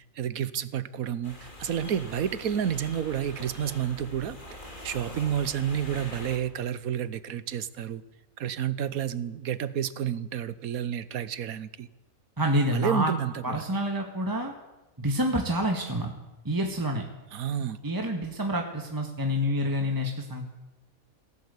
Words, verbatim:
ఏదో గిఫ్ట్స్ పట్టుకోవడము. అసలంటే బయటకెళ్ళినా నిజంగా గూడా ఈ క్రిస్మస్ మంత్ కూడా షాపింగ్ మాల్స్ అన్నీ గూడా భలే కలర్‌ఫుల్‌గా డెకరేట్ చేస్తారు. అక్కడ శాంటా క్లాస్ గెటప్ ఏసుకొని ఉంటాడు పిల్లల్ని అట్రాక్ట్ చేయడానికి. ఆ! లేదు. భలే నాకు ఉంటుందంతా కూడా. పర్సనల్‌గా కూడా డిసెంబర్ చాలా ఇష్టం నాకు. ఇయర్స్‌లోనే. ఆ! ఇయర్‌లో డిసెంబర్ ఆ క్రిస్మస్ గాని, న్యూ ఇయర్ గాని, నెక్స్ట్ సం